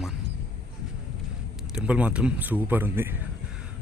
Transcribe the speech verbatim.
Temple మాత్రం super ఉంది.